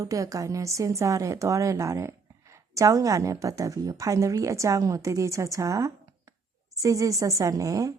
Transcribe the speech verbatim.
တဲ့ကိုင်းနဲ့စဉ်းစားတဲ့သွားတဲ့လာတဲ့အကြောင်းအရာနဲ့ပတ်သက်ပြီးဖိုင်နရီအကြောင်းကိုတည်တည်ချာချာစစ်စစ်ဆက်ဆက်နဲ့